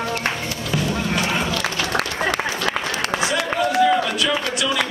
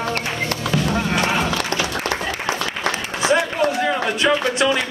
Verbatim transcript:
seven oh zero, the trumpet Tony.